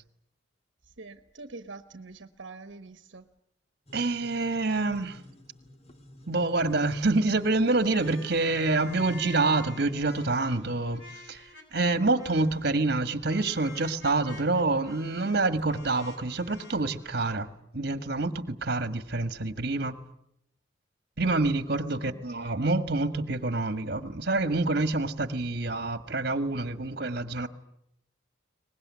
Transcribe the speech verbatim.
Sì, tu che hai fatto invece a Praga, che hai visto? E... Boh, guarda, non ti saprei nemmeno dire perché abbiamo girato, abbiamo girato tanto. È molto molto carina la città, io ci sono già stato, però non me la ricordavo così, soprattutto così cara. È diventata molto più cara a differenza di prima. Prima mi ricordo che era molto molto più economica. Sai che comunque noi siamo stati a Praga uno, che comunque è la zona